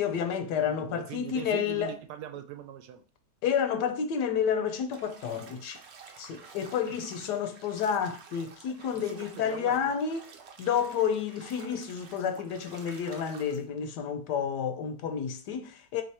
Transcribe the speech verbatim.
ovviamente erano partiti nei nel... Figli, parliamo del primo Novecento. Erano partiti nel millenovecentoquattordici, sì. E poi lì si sono sposati chi con degli italiani, dopo i figli si sono sposati invece con degli irlandesi, quindi sono un po', un po' misti. E